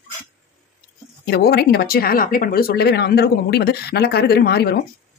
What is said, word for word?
இதை over night நீங்கள் வச்சு ஹேர் அப்ளை பண்ணும்போது சொல்லவே வேணாம், அந்த அளவுக்கு உங்கள் முடி வந்து நல்லா கரு கருன்னு மாறி வரும்.